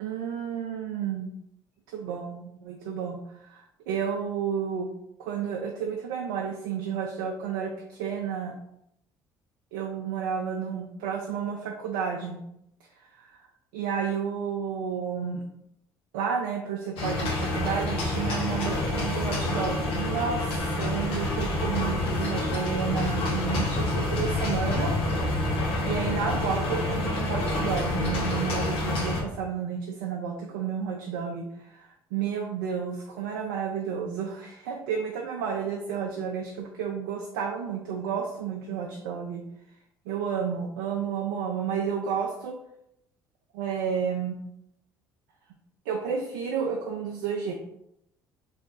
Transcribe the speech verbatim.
Hum, muito bom, muito bom. Eu quando eu tenho muita memória, assim, de hot dog quando eu era pequena, eu morava num próximo a uma faculdade. E aí o lá, né, por ser perto da faculdade, tinha uma banquinha de hot dog. Nossa, eu lembro que eu comia aquele hot dog normalmente, assim, toda semana. E aí na volta eu comia um hot dog. Eu passava no dentista na volta e comia um hot dog. Meu Deus, como era maravilhoso. Eu tenho muita memória desse hot dog, acho que é porque eu gostava muito, eu gosto muito de hot dog. Eu amo, amo, amo, amo, mas eu gosto, é, eu prefiro, eu como dos dois jeitos.